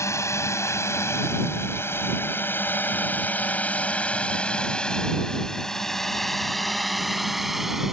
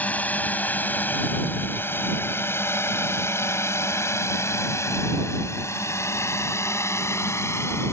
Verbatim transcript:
(no speech)